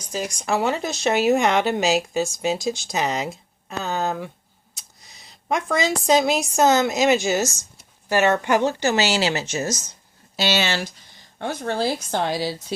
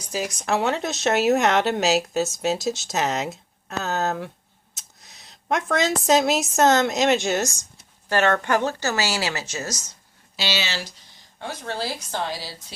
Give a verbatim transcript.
Sticks. I wanted to show you how to make this vintage tag. Um, my friend sent me some images that are public domain images, and I was really excited to